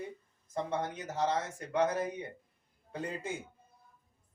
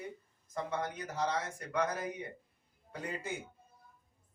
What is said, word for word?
संवहनीय धाराएं से बह रही है। प्लेटें